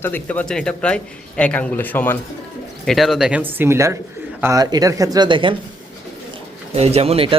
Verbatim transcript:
দেখতে পাচ্ছেন এটা প্রায় এক আঙ্গুলের সমান, এটারও দেখেন সিমিলার। আর এটার ক্ষেত্রে দেখেন যেমন এটা